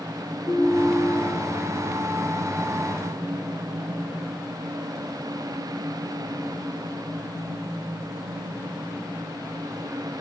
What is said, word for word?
(no speech)